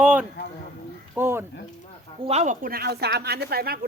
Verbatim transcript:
โกนโกนกูว้าบอกกูนะเอาสามอันได้ไปมากกู